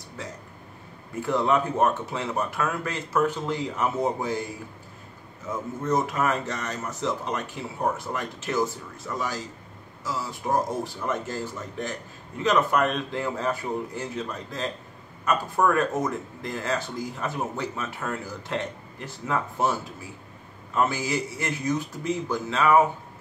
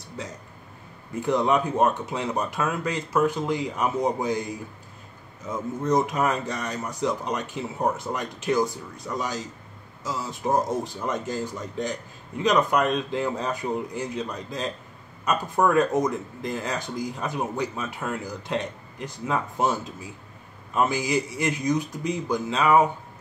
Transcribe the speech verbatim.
back. Because a lot of people are complaining about turn-based. Personally, I'm more of a um, real-time guy myself. I like Kingdom Hearts. I like the Tale series. I like uh, Star Ocean. I like games like that. If you gotta fight this damn astral engine like that, I prefer that over than, than actually, I just gonna wait my turn to attack. It's not fun to me. I mean, it is used to be, but now